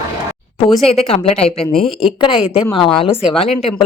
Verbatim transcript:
పూజ అయితే కంప్లీట్ అయిపోయింది. ఇక్కడ అయితే మా వాళ్ళు శివాలయం టెంపుల్